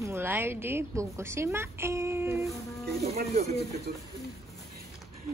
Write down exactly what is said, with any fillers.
Mulai dibungkus si Maen.